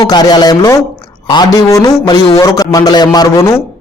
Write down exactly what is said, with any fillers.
కార్యాలయంలో ఆర్డీఓను మరియు ఓరక మండల ఎంఆర్ఓను